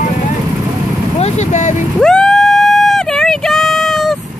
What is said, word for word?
Push it, baby. Woo! There he goes!